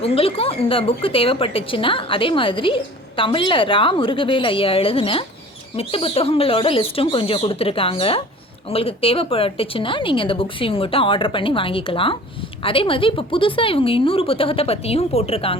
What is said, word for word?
உங்களுக்கும் இந்த புக்கு தேவைப்பட்டுச்சுன்னா அதே மாதிரி தமிழில் ரா முருகவேல் ஐயா எழுதுன மித்த புத்தகங்களோட லிஸ்ட்டும் கொஞ்சம் கொடுத்துருக்காங்க. உங்களுக்கு தேவைப்பட்டுச்சுன்னா நீங்கள் இந்த புக்ஸ் இவங்ககிட்ட ஆர்டர் பண்ணி வாங்கிக்கலாம். அதே மாதிரி இப்போ புதுசாக இவங்க இன்னொரு புத்தகத்தை பற்றியும் போட்டிருக்காங்க.